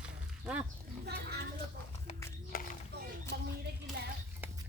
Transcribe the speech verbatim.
อ่ะ